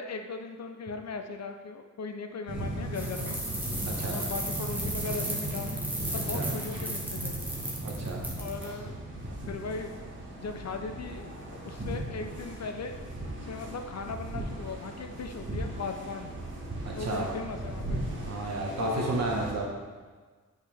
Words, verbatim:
एक दो दिन तो उनके घर में ऐसे रहा कि कोई नहीं, कोई मेहमान नहीं है घर घर में। अच्छा। बाकी पड़ोसी वगैरह से मिला, सब बहुत खुशी खुशी मिलते थे। अच्छा। और फिर भाई जब शादी थी उससे एक दिन पहले से मतलब खाना बनना शुरू हुआ। वहाँ की एक डिश होती है पासवान। अच्छा। फेमस है वहाँ पे। हाँ यार, काफ़ी सुना है।